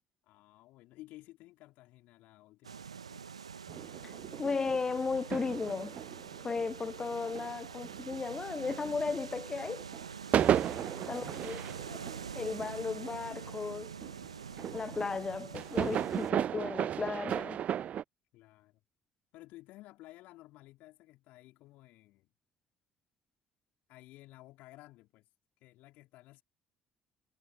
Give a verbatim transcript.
Ah, bueno. ¿Y qué hiciste en Cartagena la última vez? Fue muy turismo. Fue por toda la, ¿cómo se llama? Esa murallita que hay. También el bar, los barcos, la playa. Lo estuve en la playa. Claro. Pero estuviste en la playa, la normalita esa que está ahí como en, ahí en la Boca Grande, pues, que es la que está en la...